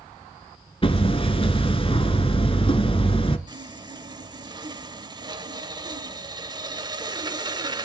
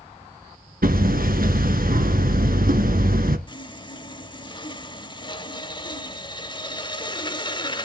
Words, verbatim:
(no speech)